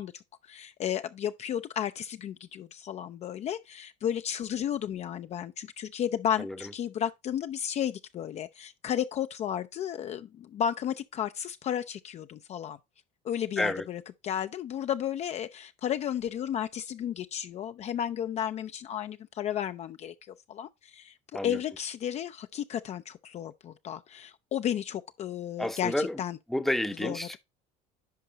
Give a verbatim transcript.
da çok, eee, yapıyorduk. Ertesi gün gidiyordu falan böyle. Böyle çıldırıyordum yani ben. Çünkü Türkiye'de ben Anladım. Türkiye'yi bıraktığımda biz şeydik böyle, kare kod vardı, ııı, bankamatik kartsız para çekiyordum falan. Öyle bir yerde Evet. bırakıp geldim. Burada böyle, eee, para gönderiyorum, ertesi gün geçiyor. Hemen göndermem için aynı gün para vermem gerekiyor falan. Bu evrak Anladım. işleri hakikaten çok zor burada. O beni çok, ııı, Aslında gerçekten bu da ilginç. zorladı.